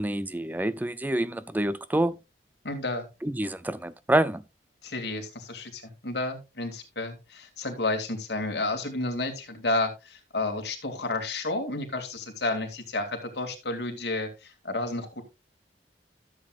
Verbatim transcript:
идея. А эту идею именно подает кто? Да. Люди из интернета, правильно? Интересно, слушайте. Да, в принципе, согласен с вами. А особенно, знаете, когда, а, вот что хорошо, мне кажется, в социальных сетях- это то, что люди разных ку